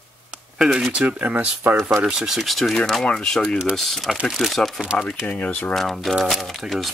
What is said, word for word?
Hey there YouTube, M S Firefighter six six two here, and I wanted to show you this. I picked this up from Hobby King. It was around, uh, I think it was